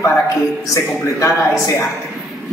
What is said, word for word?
para que se completara ese arte.